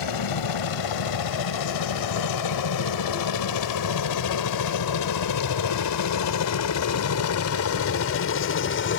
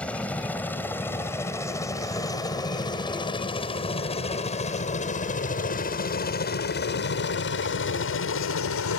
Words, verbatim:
(no speech)